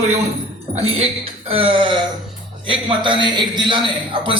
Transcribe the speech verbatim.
येऊन आणि एक एक मताने एक दिलाने आपण